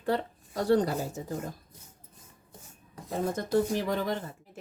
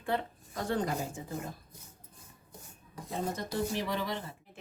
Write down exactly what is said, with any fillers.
तर अजून घालायचं थोडं. तर माझं तूप मी बरोबर घातलं.